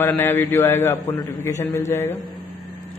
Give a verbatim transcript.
हमारा नया वीडियो आएगा आपको नोटिफिकेशन मिल जाएगा।